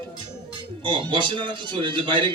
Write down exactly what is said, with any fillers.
ও বসে না তো, যে বাইরে